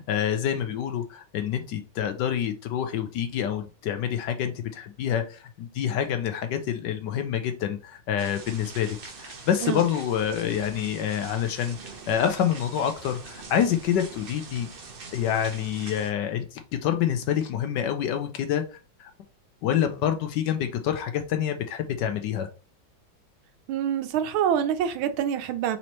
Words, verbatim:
آآ زي ما بيقولوا إن أنتِ تقدري تروحي وتيجي أو تعملي حاجة أنتِ بتحبيها، دي حاجة من الحاجات ال المهمة جدًا آآ بالنسبة لِك. بس إمم. برضه يعني آآ علشان آآ أفهم الموضوع أكتر، عايزِك كده تقولي لي يعني أنتِ الجيتار بالنسبة لِك مهم أوي، أوي كده والّا برضه في جنب الجيتار حاجات تانية بتحبي تعمليها؟ إمم، بصراحة هو أنا في حاجات تانية باحب